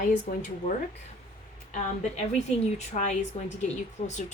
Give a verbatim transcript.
is going to work, um, but everything you try is going to get you closer